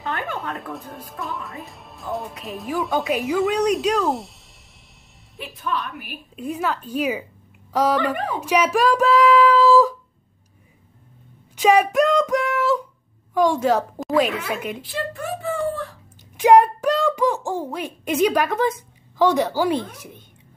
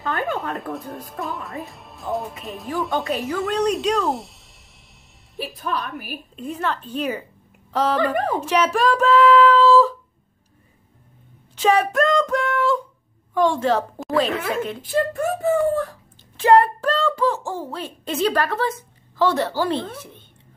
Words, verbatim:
I know how to go to the sky. Okay, you okay, you really do. He taught me. He's not here. Um oh, no. Chat-Boo-Boo! Chat-Boo-Boo! Hold up. Wait a second. Chat-Boo-Boo! Chat-Boo-Boo! Oh wait, is he back of us? Hold up, let me see.